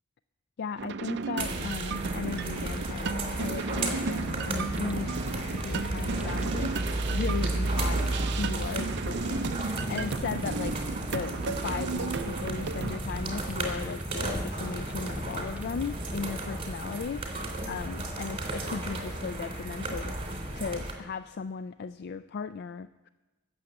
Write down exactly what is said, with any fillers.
Yeah, I think that um, energy vampire really hot and it said that like the, the five people you spend your time with, you are like the information of all of them in your personality. Um, and it's, it could be just so detrimental to, to have someone as your partner